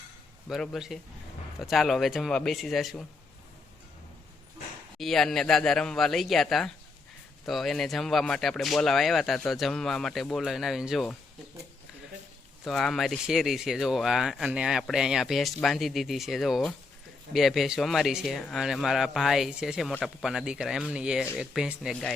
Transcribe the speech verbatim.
બરોબર છે. તો ચાલો હવે જમવા બેસી જઈશું. ઈયાન ને દાદા રમવા લઈ ગયા હતા, તો એને જમવા માટે આપણે બોલાવા આવ્યા હતા. તો જમવા માટે બોલાવીને આવીને જુઓ, તો આ મારી શેરી છે જુઓ. આ અને આપણે અહીંયા ભેંસ બાંધી દીધી છે જુઓ. બે ભેંસો અમારી છે અને મારા ભાઈ છે છે મોટા પપ્પાના દીકરા, એમની એ એક ભેંસ ને ગાય